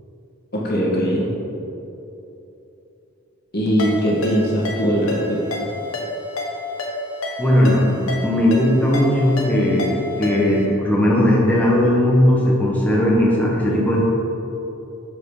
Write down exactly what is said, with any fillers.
Ok, ok. ¿Y qué piensas tú al respecto? Bueno, no, me gusta mucho que, que por lo menos de este lado del mundo se conserven esa, ese tipo de cosas.